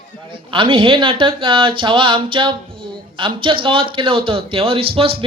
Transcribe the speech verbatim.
आम्ही हे नाटक जेव्हा आमच्या आमच्याच गावात केलं होतं तेव्हा रिस्पॉन्स